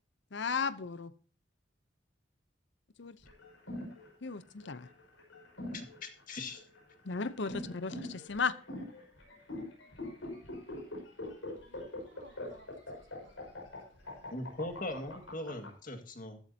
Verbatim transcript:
За буруу. Зүгээр би утсан л байгаа. Нар болгож харуулах гэсэн юм аа. Хөөе, хөөе, зөөцнө.